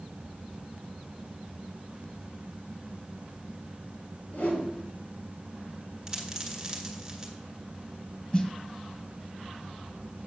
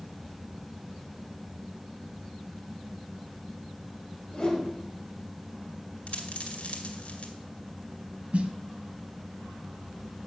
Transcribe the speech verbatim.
(no speech)